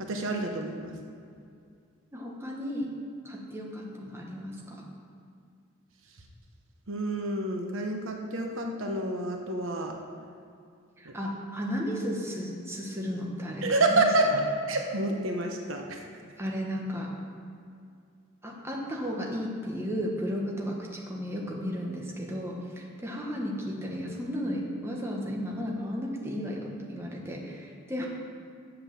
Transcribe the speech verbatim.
私ありだと思います。他に買ってよかったのありますか？うーん、他に買ってよかったのは、あとは、あ、鼻水すすするのってあれ何でした？持ってました。あれなんかあ、あった方がいいっていうブログとか口コミをよく見るんですけど、で母に聞いたら、いやそんなのわざわざ今まだ買わなくていいわよと言われて、で